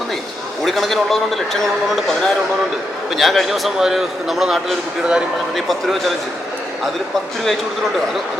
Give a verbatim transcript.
കോടിക്കണക്കിനുള്ളവരുണ്ട്, ലക്ഷങ്ങളുള്ളവരുണ്ട്, പതിനായിരം ഉള്ളവരുണ്ട്. ഇപ്പോൾ ഞാൻ കഴിഞ്ഞ ദിവസം ഒരു നമ്മുടെ നാട്ടിലൊരു കുട്ടിയുടെ കാര്യം പറഞ്ഞപ്പോൾ ഈ പത്ത് രൂപ ചലഞ്ച്, അതിൽ പത്ത് രൂപ അയച്ചു കൊടുത്തിട്ടുണ്ട്. അത്